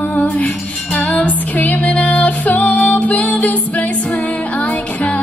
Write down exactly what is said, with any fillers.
I'm screaming out for open this place where I cry.